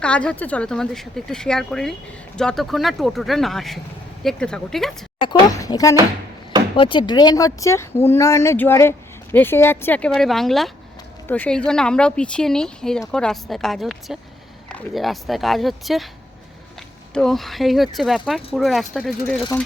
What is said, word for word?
কাজ হচ্ছে, চলো তোমাদের সাথে একটু শেয়ার করে নিই যতক্ষণ না টোটোটা না আসে। দেখতে থাকো, ঠিক আছে? দেখো এখানে হচ্ছে ড্রেন হচ্ছে, উন্নয়নের জোয়ারে ভেসে যাচ্ছে একেবারে বাংলা, তো সেই জন্য আমরাও পিছিয়ে নিই। এই দেখো রাস্তায় কাজ হচ্ছে, এই যে রাস্তায় কাজ হচ্ছে, তো এই হচ্ছে ব্যাপার। পুরো রাস্তাটা জুড়ে এরকম